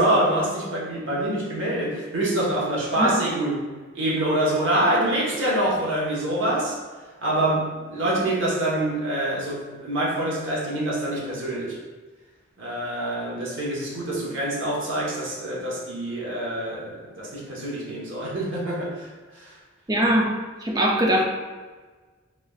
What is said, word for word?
du hast dich bei, bei mir nicht gemeldet, höchstens noch auf einer spaßigen Ebene oder so, oder ah, du lebst ja noch oder irgendwie sowas. Aber Leute nehmen das dann, äh, also in meinem Freundeskreis, die nehmen das dann nicht persönlich. Äh, deswegen ist es gut, dass du Grenzen aufzeigst, dass, äh, dass die äh, das nicht persönlich nehmen sollen. Ja, ich habe auch gedacht,